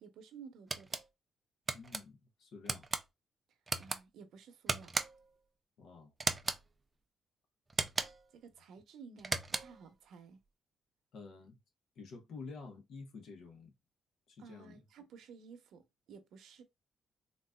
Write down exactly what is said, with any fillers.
也不是木头做的。嗯，塑料。嗯，也不是塑料。哇。这个材质应该不太好猜。嗯，比如说布料、衣服这种，是这样的。呃、它不是衣服，也不是